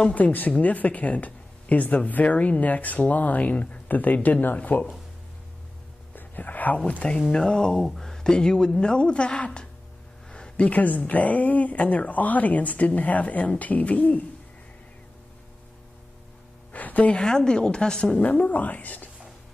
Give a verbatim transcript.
Something significant is the very next line that they did not quote. How would they know that you would know that? Because they and their audience didn't have M T V. They had the Old Testament memorized.